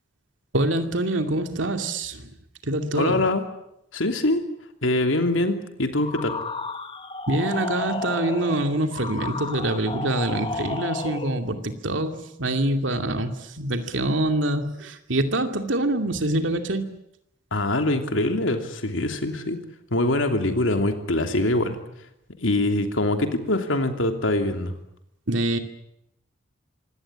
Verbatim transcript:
Hola Antonio, ¿cómo estás? ¿Qué tal Hola, todo? hola. Sí, sí. Eh, bien, bien. ¿Y tú qué tal? Bien, acá estaba viendo algunos fragmentos de la película de Lo Increíble, así como por TikTok, ahí para ver qué onda. Y está bastante bueno, no sé si lo cachai. Ah, Lo Increíble. Sí, sí, sí. Muy buena película, muy clásica igual. ¿Y como qué tipo de fragmento estás viendo? De